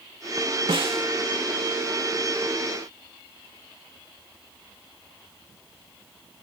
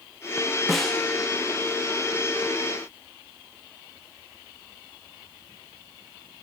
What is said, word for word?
(no speech)